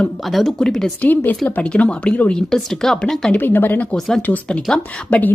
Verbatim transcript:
அதாவது குறிப்பிட்ட ஸ்ட்ரீம் பேஸ்ல படிக்கணும் அப்படிங்கிற ஒரு இன்ட்ரெஸ்ட் இருக்கு அப்படின்னா கண்டிப்பா இந்த மாதிரியான கோர்ஸ்லாம் சூஸ் பண்ணிக்கலாம். பட்